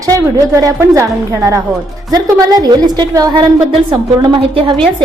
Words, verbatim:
अशा व्हिडिओद्वारे आपण जाणून घेणार आहोत। जर तुम्हाला रिअल इस्टेट व्यवहारांबद्दल संपूर्ण माहिती हवी असेल